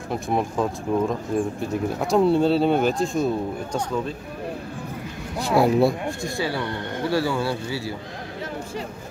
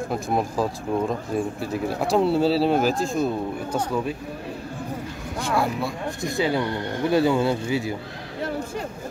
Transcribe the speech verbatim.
هانتوما الخاطب الوراق ديال البيديغري. عطاهم النمره الا ما بعتيش ويتصلوا بك ان شاء الله. فتشت عليهم النمره، قول لهم هنا في الفيديو.